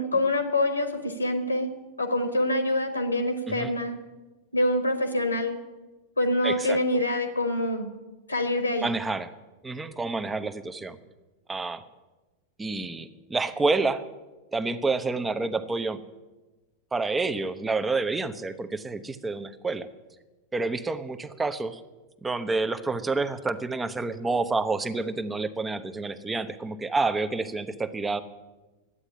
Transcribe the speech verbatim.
como un apoyo suficiente o como que una ayuda también Ujú. externa de un profesional, pues no tienen Exacto. idea de cómo salir de ahí. Manejar, ujú, cómo manejar la situación. Ah, y la escuela también puede ser una red de apoyo para ellos, la verdad deberían ser, porque ese es el chiste de una escuela. Pero he visto muchos casos donde los profesores hasta tienden a hacerles mofas o simplemente no le ponen atención al estudiante. Es como que, ah, veo que el estudiante está tirado